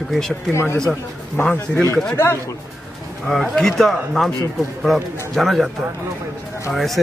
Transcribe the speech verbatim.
चुके हैं, शक्तिमान जैसा महान सीरियल कर चुके हैं, गीता नाम से उनको बड़ा जाना जाता है। ऐसे